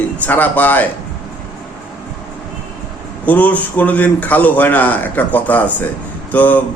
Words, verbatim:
ছাড়া পায়। পুরুষ কোনোদিন খালো হয় না, একটা কথা আছে। তো